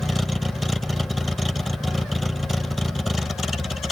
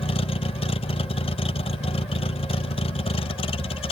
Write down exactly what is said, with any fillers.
(no speech)